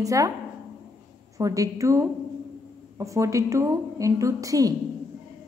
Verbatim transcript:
forty-two or forty-two into three.